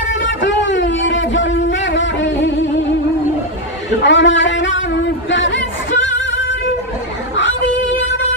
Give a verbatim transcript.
আমার নাম